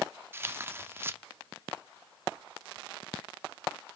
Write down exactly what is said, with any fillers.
(no speech)